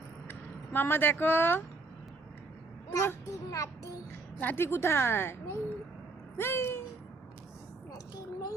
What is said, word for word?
মামা দেখো নাতি কোথায়?